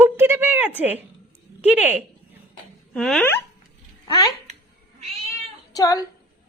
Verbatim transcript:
খুব খিদে পেয়ে গেছে। কি রে? হুম, আয় চল